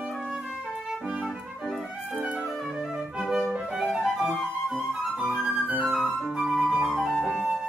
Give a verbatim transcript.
(no speech)